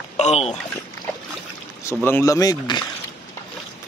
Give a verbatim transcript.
Oh, sobrang lamig.